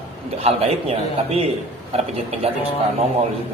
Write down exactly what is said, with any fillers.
hal gaibnya, ya. Tapi ada penjahat-penjahat yang suka nongol gitu.